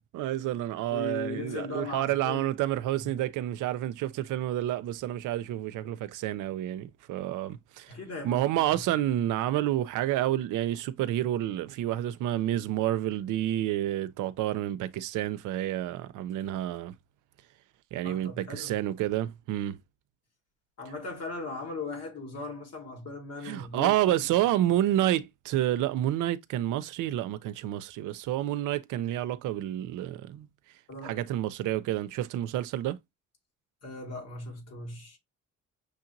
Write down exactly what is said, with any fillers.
مثلا اه وينزل بقى مع الحوار اللي عمله اصحابه. تامر حسني ده كان، مش عارف انت شفت الفيلم ولا لا، بس انا مش عايز اشوفه، شكله فكسان قوي يعني. ف اكيد ما هيبقى هم فاكس. اصلا عملوا حاجه، او يعني السوبر هيرو ال- في واحده اسمها ميز مارفل دي، آه، تعتبر من باكستان، فهي عاملينها يعني اه من طب حلو. باكستان وكده. مم. عامة فعلا لو عملوا واحد وظهر مثلا مع سبايدر مان اه وهولك بس هو مون نايت، لا مون نايت كان مصري، لا ما كانش مصري، بس هو مون نايت كان ليه علاقه بالحاجات ولا. المصريه وكده. انت شفت المسلسل ده؟ آه لا ما شفتوش.